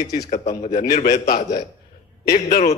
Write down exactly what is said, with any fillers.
चीज खत्म हो जाए, निर्भयता आ जाए। एक डर